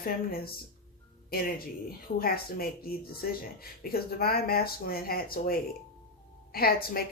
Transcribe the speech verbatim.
feminine's energy who has to make the decision, because divine masculine had to wait, had to make